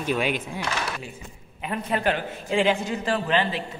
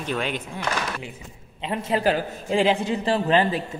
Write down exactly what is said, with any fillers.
কি হয়ে গেছে। হ্যাঁ এখন খেয়াল করো এদের রেসিডিউ তোমাকে ঘুরান দেখতে